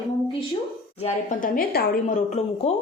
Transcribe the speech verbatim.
મૂકીશું. જ્યારે પણ તમે તાવડીમાં રોટલો મૂકો